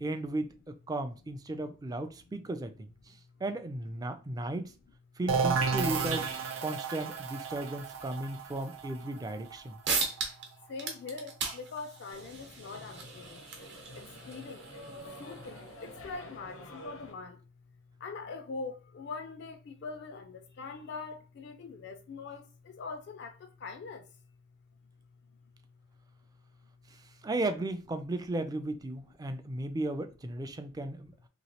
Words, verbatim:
end with uh, comms instead of loudspeakers, I think. And na- nights feel peaceful without constant disturbance coming from every direction. Same here, because silence is not absence. It's healing, it's soothing, it's like medicine for the mind. And I hope one day people will understand that creating less noise is also an act of kindness. I agree, completely agree with you, and maybe our generation can